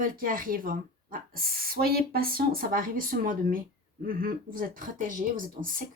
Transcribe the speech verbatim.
qui arrivent. Ah, soyez patient, ça va arriver ce mois de mai. Mm-hmm. Vous êtes protégés, vous êtes en sécurité.